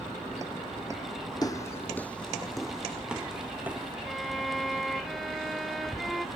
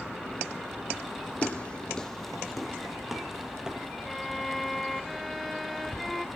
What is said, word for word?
(no speech)